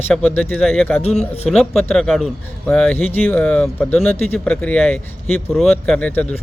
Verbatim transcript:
अशा पद्धतीचा एक अजून सुलभ पत्र काढून ही जी पदोन्नतीची प्रक्रिया आहे ही पूर्ववत करण्याच्या दृष्टीने